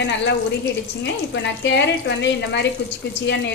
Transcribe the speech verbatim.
நல்லா உருகிடுச்சுங்க. இப்போ நான் கேரட் வந்து இந்த மாதிரி குச்சி குச்சியாக